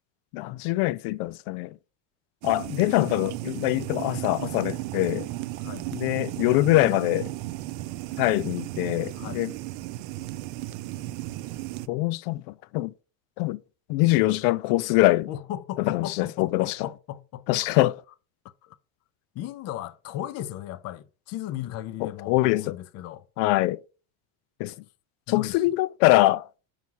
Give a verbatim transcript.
何時ぐらいに着いたんですかね。あ、出たの多分、まあ言っても朝、朝出て、はい。で、夜ぐらいまでタイにいて、はい。で、どうしたんだ多分、多分、にじゅうよじかんコースぐらいおだったかもしれないです、僕確か。確か、インドは遠いですよね、やっぱり。地図見る限りでも遠いですよ。思うんですけど、はい。です。直広い。通便だったら、